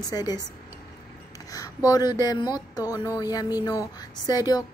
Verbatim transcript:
です。ボルデモットの闇の勢力